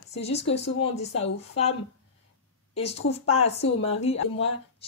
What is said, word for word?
C'est juste que souvent on dit ça aux femmes et je trouve pas assez aux maris. Et moi,